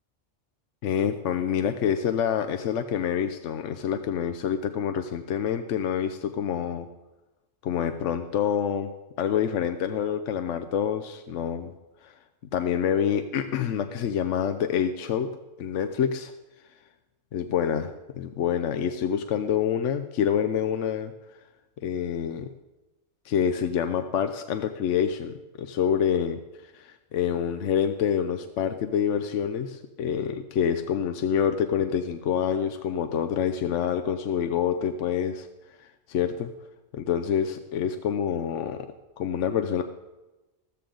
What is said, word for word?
Eh, pa- mira que esa es la, esa es la que me he visto, esa es la que me he visto ahorita como recientemente, no he visto como, como de pronto algo diferente al juego del Calamar dos, no. También me vi una que se llama The Eight Show en Netflix, es buena, es buena, y estoy buscando una, quiero verme una eh, que se llama Parks and Recreation, es sobre eh, un gerente de unos parques de diversiones, eh, que es como un señor de cuarenta y cinco años, como todo tradicional, con su bigote, pues, ¿cierto? Entonces es como, como una persona.